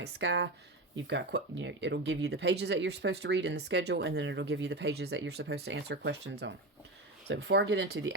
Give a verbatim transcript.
Sky, you've got, you know, it'll give you the pages that you're supposed to read in the schedule, and then it'll give you the pages that you're supposed to answer questions on. So before I get into the